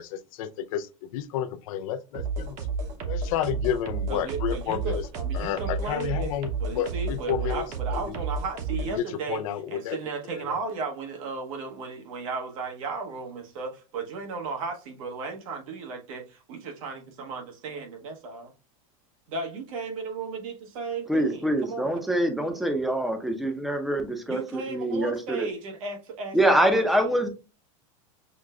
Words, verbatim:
It's the same thing, because if he's going to complain, let's let's give him, let's try to give him what so three or four minutes. I mean, uh, I can't be home on what three but, four minutes. I, but I was on a hot seat yesterday and sitting there taking all y'all when uh when when when y'all was out of y'all room and stuff. But you ain't on no hot seat, brother. I ain't trying to do you like that. We just trying to get some understanding. That's all. Dog, you came in the room and did the same Please, thing. please, Come don't on. say don't say y'all, because you've never discussed you with me yesterday. And asked, asked yeah, I did. I was.